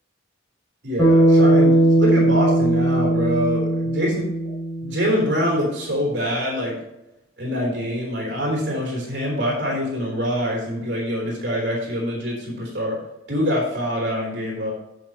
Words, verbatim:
Yeah, so and look at Boston now, bro. Jason Jaylen Brown looked so bad, like, in that game. Like, I understand it was just him, but I thought he was gonna rise and be like, "Yo, this guy's actually a legit superstar." Dude got fouled out and gave up.